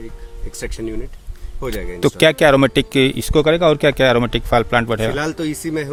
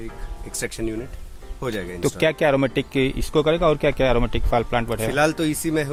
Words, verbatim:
एक extraction unit हो जाएगा। तो क्या क्या एरोमेटिक इसको करेगा और क्या क्या एरोमेटिक प्लांट बढ़ेगा? फिलहाल तो इसी में